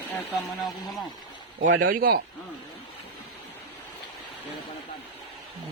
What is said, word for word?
Eh, mana aku sama? Oh, ada juga? Hmm.